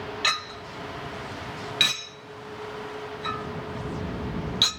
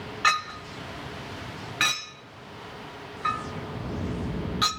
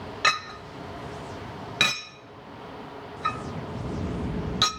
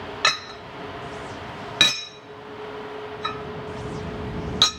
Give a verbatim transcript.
(no speech)